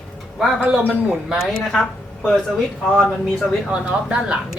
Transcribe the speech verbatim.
ว่าพัดลมมันหมุนไหมนะครับเปิดสวิตช์ออนมันมีสวิตช์ออนออฟด้านหลัง